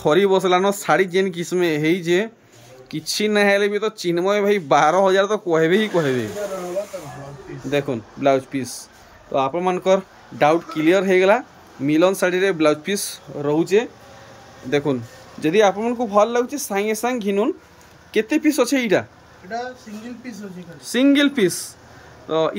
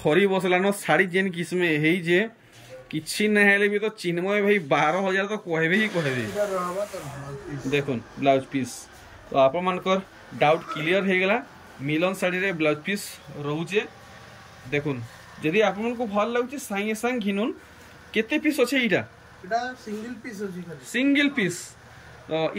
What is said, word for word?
थरी बसलान शाड़ी जेन किस्म है किसी ना हेले भी तो चिन्मय भाई बारह हजार तो कहबे ही कहबे। देखो ब्लाउज पीस तो आपण मानकर डाउट क्लियर हो गला मिलन शाड़ी रे ब्लाउज पीस रोचे। देखुन जदि आपन को भल लागुचे संगे संग घिनुन केते पीस अच्छे इटा सिंगल पीस अच्छे सिंगल पीस तो